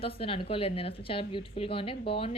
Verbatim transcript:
వస్తుందని అనుకోలేదు నేను అసలు. చాలా బ్యూటిఫుల్గా ఉన్నాయి, బాగున్నాయి.